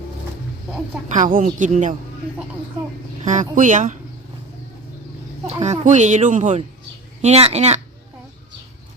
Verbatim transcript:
ผ้าห่มกินเดียวหาคุยอ่ะหาคุยอย่าลุ่มพลนี่นะนี่นะ